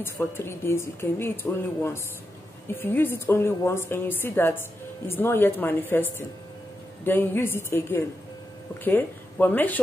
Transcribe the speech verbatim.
for three days, you can read it only once. If you use it only once and you see that it's not yet manifesting, then you use it again. Okay, but make sure